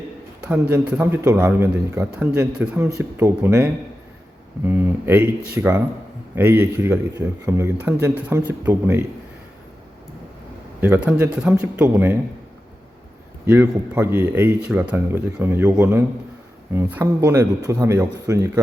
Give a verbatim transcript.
탄젠트 삼십 도로 나누면 되니까 탄젠트 삼십 도 분의 음, h가 a의 길이가 되겠죠. 그럼 여기는 탄젠트 삼십 도 분의 얘가 탄젠트 삼십 도 분의 일 곱하기 h를 나타내는 거지. 그러면 요거는 음, 삼분의 루트 삼의 역수니까